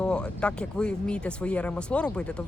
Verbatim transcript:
Так як ви вмієте своє ремесло робити, то